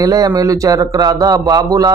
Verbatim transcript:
Nilaya ಮೇಲ್ವಿಚಾರಕರಾದ Babulal